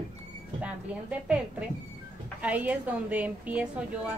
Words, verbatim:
también de peltre, ahí es donde empiezo yo a